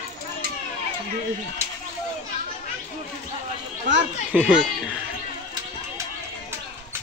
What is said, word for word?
Par